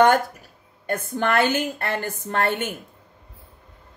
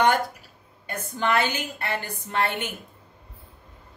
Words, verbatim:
Smiling and smiling.